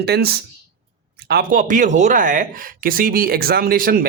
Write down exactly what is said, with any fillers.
sentence आपको appear हो रहा है किसी भी एग्जामिनेशन में